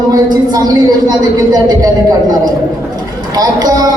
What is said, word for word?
चांगली योजना देखील त्या ठिकाणी काढणार आहे. आता